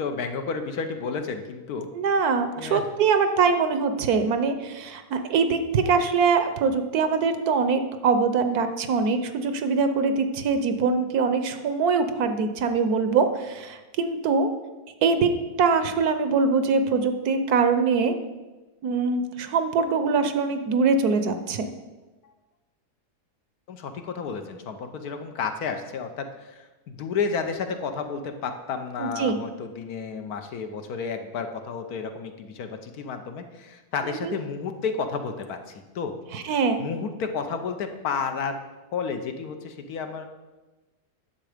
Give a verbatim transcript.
তো ব্যঙ্গ করে বিষয়টি বলেছেন কিন্তু না, অ্যা সত্যিই আমার তাই মনে হচ্ছে। মানে আ এই দিক থেকে আসলে প্রযুক্তি আমাদের তো অনেক অবদান রাখছে, অনেক সুযোগ সুবিধা করে দিচ্ছে, জীবনকে অনেক সময় উপহার দিচ্ছে আমি বলব। কিন্তু এই দিকটা আসলে আমি বলব যে প্রযুক্তির কারণে উম সম্পর্কগুলো আসলে অনেক দূরে চলে যাচ্ছে। একদম সঠিক কথা বলেছেন। সম্পর্ক যেরকম কাছে আসছে অর্থাৎ দূরে যাদের সাথে কথা বলতে পারতাম না, জি, হয়তো দিনে, মাসে, বছরে একবার কথা হতো এরকম একটি বিষয় বা চিঠির মাধ্যমে, তাদের হুম, সাথে মুহূর্তেই কথা বলতে পারছি। তো হ্যাঁ, মুহূর্তে কথা বলতে পারার ফলে যেটি হচ্ছে সেটি আমার